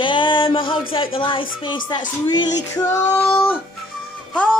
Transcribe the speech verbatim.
Yeah, my hog's out the live space. That's really cool. Oh.